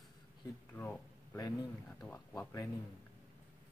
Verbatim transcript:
hydroplaning atau aquaplaning.